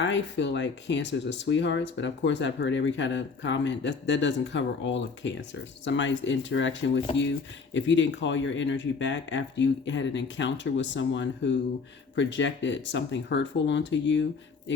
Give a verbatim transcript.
I feel like cancers are sweethearts, but of course I've heard every kind of comment. That, that doesn't cover all of cancers. Somebody's interaction with you, if you didn't call your energy back after you had an encounter with someone who projected something hurtful onto you, it